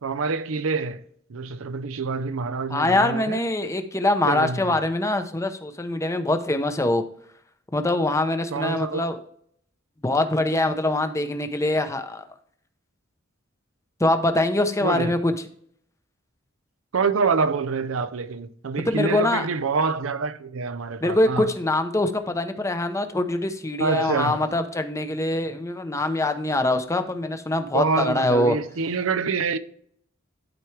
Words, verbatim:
तो हमारे किले हैं जो छत्रपति शिवाजी महाराज ने हाँ यार, बनाए मैंने थे, एक किला वो महाराष्ट्र के घूमना बारे है। में ना सुना, सोशल मीडिया में बहुत फेमस है वो। मतलब वहाँ मैंने सुना कौन है, सा मतलब बताओ। बहुत बढ़िया है, मतलब वहाँ देखने के लिए हाँ, तो आप बताएंगे उसके बारे बोलिए, में कुछ? कौन सा वाला बोल रहे थे आप, लेकिन अभी मतलब मेरे किले को तो ना, क्योंकि बहुत ज्यादा किले हैं हमारे मेरे को पास। एक हाँ, कुछ नाम तो उसका पता नहीं, पर है ना छोटी छोटी सीढ़ियाँ है अच्छा। वहाँ, मतलब चढ़ने के लिए मेरे को नाम याद नहीं आ रहा उसका, पर मैंने सुना बहुत और तगड़ा है वो। अभी सिंहगढ़ भी है।